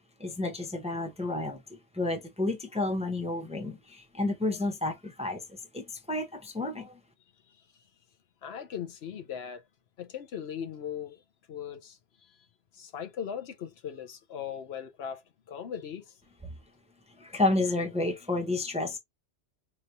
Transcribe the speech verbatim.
It's not just about the royalty, but the political maneuvering and the personal sacrifices. It's quite absorbing. I can see that. I tend to lean more towards psychological thrillers or well crafted comedies. Comedies are great for de-stress